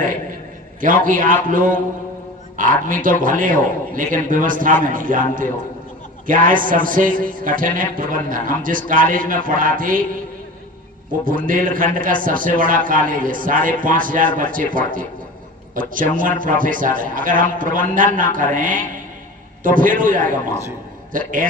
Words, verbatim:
क्योंकि आप लोग आदमी तो भले हो लेकिन व्यवस्था में नहीं जानते हो। क्या है सबसे कठिन है प्रबंधन। हम जिस कॉलेज में पढ़ाते वो बुंदेलखंड का सबसे बड़ा कॉलेज है, साढ़े पांच हजार बच्चे पढ़ते और चौवन प्रोफेसर है। अगर हम प्रबंधन ना करें तो फेल हो जाएगा मामला। तो